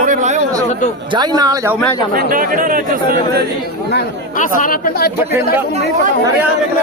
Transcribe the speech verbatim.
ਜਾਈ ਨਾਲ ਜਾਓ ਮੈਂ ਜਾਣਾ। ਪਿੰਡ ਕਿਹੜਾ ਰਾਜਸਥਾਨ ਦਾ ਜੀ? ਆ ਸਾਰਾ ਪਿੰਡ ਇੱਥੇ ਨਹੀਂ ਪਤਾ।